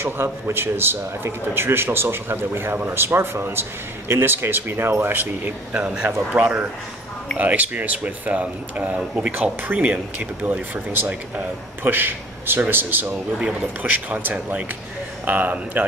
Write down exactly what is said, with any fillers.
Hub, which is uh, I think the traditional social hub that we have on our smartphones. In this case, we now actually um, have a broader uh, experience with um, uh, what we call premium capability for things like uh, push services. So we'll be able to push content like um, uh,